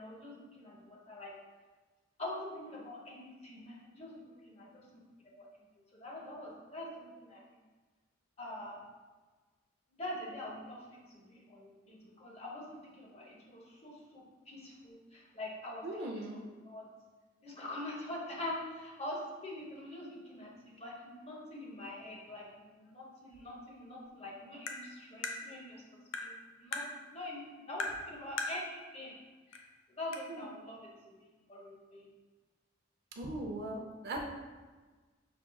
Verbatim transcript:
我就是去哪里我再来。Altro mo insieme, giusto perché mai lo sentivo in più. La dopo adesso non è uh that's a day I would not think to be on it because I wasn't thinking about it. It was so so peaceful. Like I was thinking this Hmm. coconut, this coconut water. I was sipping it and just looking at it, like nothing in my head, like nothing, nothing, nothing, like no any stress, no any suspicion, not no anything. I wasn't thinking about anything. So that's what I would love it to be for real. Oh, well, that